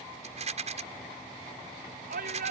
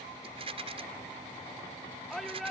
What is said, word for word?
Are you ready?